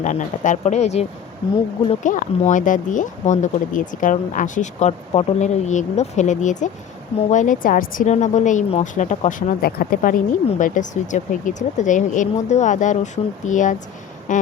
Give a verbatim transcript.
রান্নাটা। তারপরে ওই যে মুখগুলোকে ময়দা দিয়ে বন্ধ করে দিয়েছি, কারণ আশিস পটলের ওই ইয়েগুলো ফেলে দিয়েছে। মোবাইলে চার্জ ছিল না বলে এই মশলাটা কষানো দেখাতে পারিনি, মোবাইলটা সুইচ অফ হয়ে গিয়েছিলো। তো যাই হোক, এর মধ্যেও আদা রসুন পেঁয়াজ